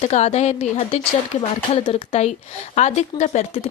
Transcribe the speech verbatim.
కొత్తగా ఆదాయాన్ని అందించడానికి మార్గాలు దొరుకుతాయి. ఆర్థికంగా పరిస్థితి